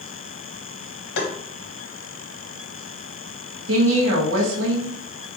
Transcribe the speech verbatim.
Singing or whistling